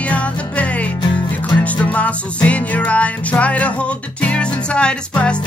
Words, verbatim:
on the bay. You clench the muscles in your eye and try to hold the tears inside his plastic.